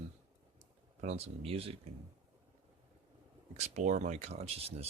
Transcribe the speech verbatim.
put on some music and explore my consciousness.